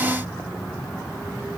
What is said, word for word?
(no speech)